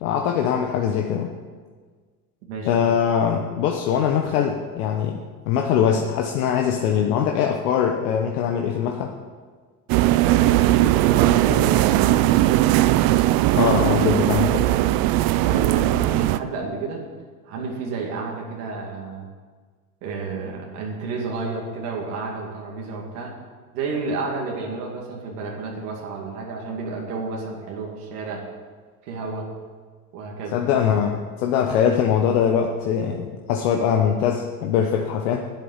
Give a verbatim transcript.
فاعتقد هعمل حاجه زي كده. ماشي. أه بص، هو انا المدخل يعني المدخل واسع، حاسس ان انا عايز استغل. لو عندك اي افكار أه ممكن اعمل ايه في المدخل؟ اه أوكي. حتى قبل كده عامل فيه زي قعده كده، آه، انتريه صغير كده وقعده وترابيزه وبتاع، زي القعده اللي بيعملوها مثلا في البلكونات الواسعه ولا حاجه، عشان بيبقى الجو مثلا حلو في الشارع، في هوا وهكذا. تصدق انا تصدق انا تخيلت الموضوع ده دلوقتي، حاسس هو يبقى ممتاز بيرفكت حرفيا.